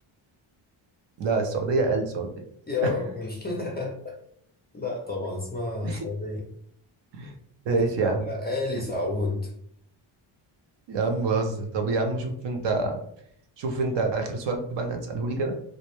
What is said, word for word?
لا السعودية أقل سعودية. يا راجل لا طبعا اسمها السعودية. ماشي يا عم. آل سعود. يا عم بس طب يا عم شوف انت، شوف انت آخر سؤال بقى أنا هتسأله لي كده.